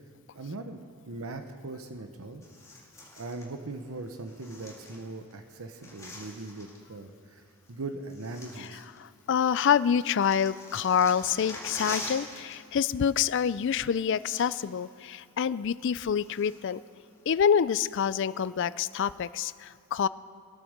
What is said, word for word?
I'm not a math person at all. I'm hoping for something that's more accessible, maybe with uh, good analogies. Uh, have you tried Carl Sagan? His books are usually accessible and beautifully written, even when discussing complex topics.